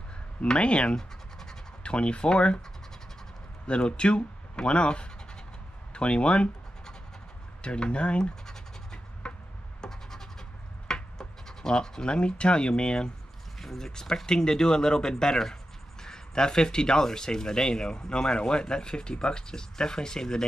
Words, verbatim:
Man, twenty-four. Little two, one off. twenty-one. thirty-nine. Well, let me tell you, man, I was expecting to do a little bit better. That fifty dollars saved the day, though. No matter what, that fifty bucks just definitely saved the day.